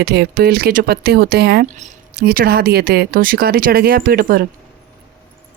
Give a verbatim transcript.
थे, पेड़ के जो पत्ते होते हैं ये चढ़ा दिए थे, तो शिकारी चढ़ गया पेड़ पर।